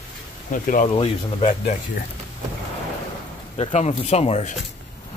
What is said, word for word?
Look at all the leaves on the back deck here. They're coming from somewhere.